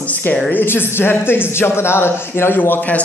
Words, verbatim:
scary. It just had things jumping out of, you know, you walk past